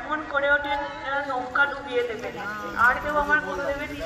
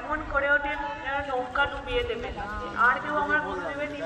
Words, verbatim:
এমন করে ওঠেন যেন নৌকা ডুবিয়ে দেবেন, আর কেউ আমার গুরুদেবের